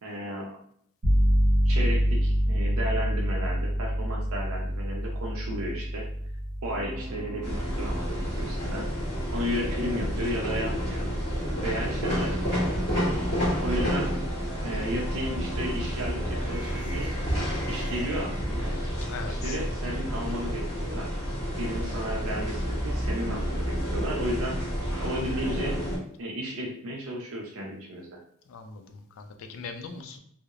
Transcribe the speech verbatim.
Eee, çeyreklik, eee, değerlendirmelerde, performans değerlendirmelerinde konuşuluyor işte. Bu ay işte hedefini tutturamadım gibisinden. Ona göre prim yapıyor ya da yapmıyor veya işte o yüzden eee, yatayım işte iş geldikçe çalışıyor. İş geliyor aslında. İşleri senin almanı bekliyorlar. Birinin sana vermesi değil, senin almanı bekliyorlar. O yüzden olabildiğince e, iş etmeye çalışıyoruz kendi içimizde. Anladım kanka. Peki memnun musun?